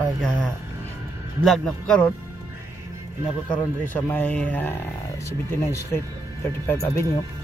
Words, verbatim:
Aga vlog na ko karon. Na ko karon diri sa may uh, seventy-nine Street, thirty-five Avenue.